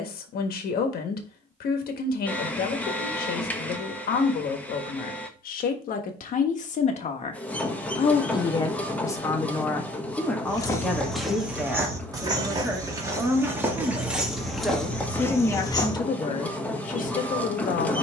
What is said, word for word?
This, when she opened, proved to contain a delicately chased little envelope opener, shaped like a tiny scimitar. "Oh, Edith," responded Nora, "you are altogether too fair." So, suiting the action to the word, she stood the little doll